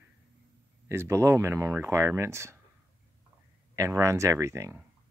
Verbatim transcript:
is below minimum requirements and runs everything.